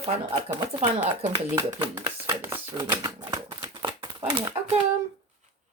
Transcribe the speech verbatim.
Final outcome. What's the final outcome for Libra, please, for this reading, Michael? Final outcome.